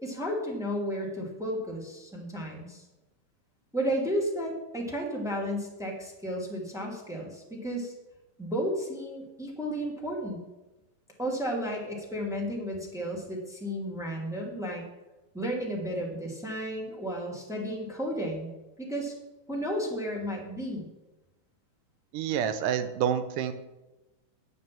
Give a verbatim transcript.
It's hard to know where to focus sometimes. What I do is that I try to balance tech skills with soft skills because both seem equally important. Also, I like experimenting with skills that seem random, like learning a bit of design while studying coding, because who knows where it might lead. Yes, I don't think